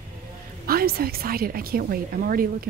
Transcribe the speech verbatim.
I'm so excited. I can't wait. I'm already looking